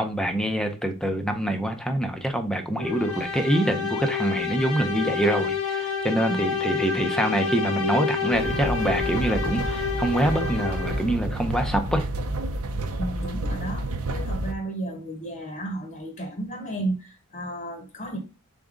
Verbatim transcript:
Ông bà nghe từ từ năm này qua tháng nọ chắc ông bà cũng hiểu được là cái ý định của cái thằng này nó vốn là như vậy rồi. Cho nên thì thì thì thì sau này khi mà mình nói thẳng ra thì chắc ông bà kiểu như là cũng không quá bất ngờ và kiểu như là không quá sốc ấy. Đó, thật ra bây giờ người già họ nhạy cảm lắm em. À, có những